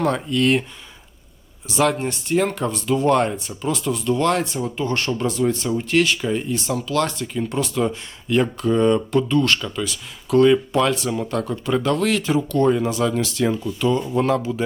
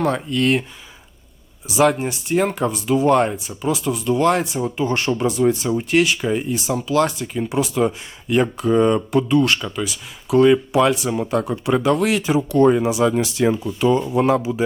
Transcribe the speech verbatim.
і задня стінка вздувається, просто вздувається від того, що образується утечка, і сам пластик, він просто як подушка. Тобто, коли пальцем отак от придавить рукою на задню стінку, то вона буде